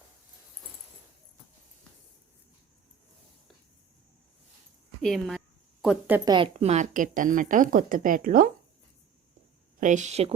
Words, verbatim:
ఏ Kothapeta market అన్నమాట. కొత్తపేటలో fresh